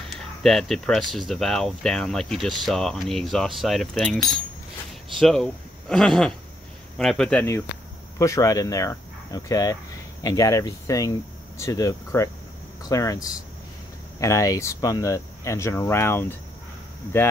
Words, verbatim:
that depresses the valve down like you just saw on the exhaust side of things. So when I put that new push rod in there, okay, and got everything to the correct clearance, and I spun the engine around, that